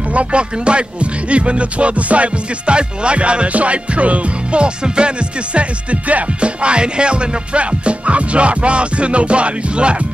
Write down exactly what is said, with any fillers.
I'm bucking rifles. Even the twelve disciples get stifled. I got a tripe crew. False inventors get sentenced to death. I inhaling the breath. I'm drop rhymes till nobody's left.